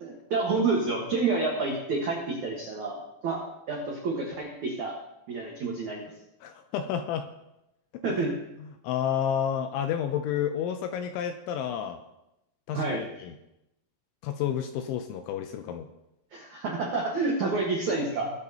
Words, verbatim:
いや、本当ですよ。県外やっぱ行って帰ってきたりしたら、まあ、やっと福岡帰ってきたみたいな気持ちになります。あーあ、でも僕、大阪に帰ったら、確かに、はい。鰹節とソースの香りするかも。たこ焼き臭いんですか？